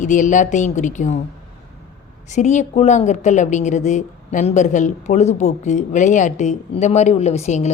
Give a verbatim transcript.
இது எல்லாத்தையும் குறிக்கும். சிறிய கூழாங்கற்கள் அப்படிங்கிறது நண்பர்கள், பொழுதுபோக்கு, விளையாட்டு இந்த மாதிரி உள்ள விஷயங்களை